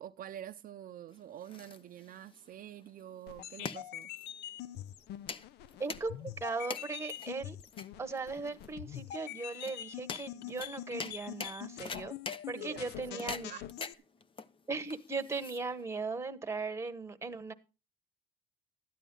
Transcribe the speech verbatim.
o cuál era su, su onda, no quería nada serio, ¿qué le pasó? Es complicado porque él, o sea, desde el principio yo le dije que yo no quería nada serio, porque yo tenía, yo tenía miedo de entrar en, en una